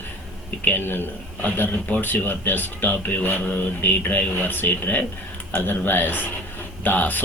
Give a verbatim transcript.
you can other reports your desktop, your D drive, your C drive. Otherwise the